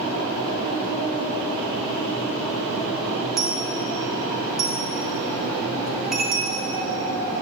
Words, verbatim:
(no speech)